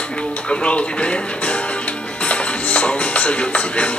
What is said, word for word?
Юбка в роуте древна, солнце льет себе